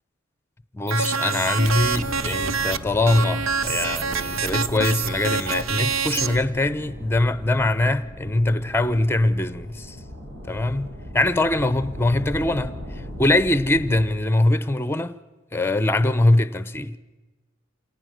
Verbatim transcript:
بص انا عندي، انت طالما يعني انت بقيت كويس في مجال ما، ان انت تخش مجال تاني ده م- ده معناه ان انت بتحاول تعمل بيزنس. تمام. يعني انت راجل موهوب، موهبتك الغنى. قليل جدا من اللي موهبتهم الغنى، آه، اللي عندهم موهبة التمثيل.